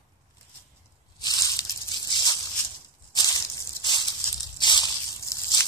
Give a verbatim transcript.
(no speech)